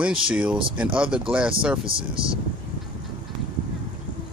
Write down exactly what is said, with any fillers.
windshields, and other glass surfaces.